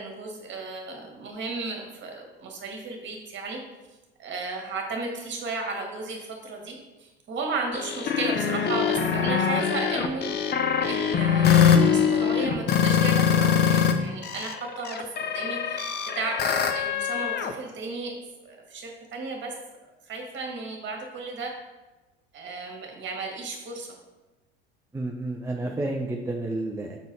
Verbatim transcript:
جزء آه، مهم في مصاريف البيت يعني. آآ هاعتمد فيه شوية على جوزي الفترة دي، هو ما عندوش مشكلة بصراحة، بس أنا خايفة إنه الاستمرارية ما تبقاش جاية معايا، يعني أنا حاطة هدف قدامي بتاع المسمى الوظيفي التاني ف في شركة تانية، بس خايفة إنه بعد كل ده آمم يعني ما الاقيش فرصة. إمم، إمم، أنا فاهم جدًا ال